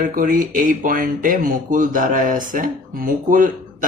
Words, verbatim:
করি এই পয়েন্টে মুকুল দাঁড়ায় আছে, মুকুল